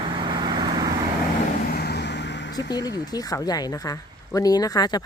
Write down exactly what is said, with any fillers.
คลิปนี้เราอยู่ที่เขาใหญ่นะคะวันนี้นะคะจะ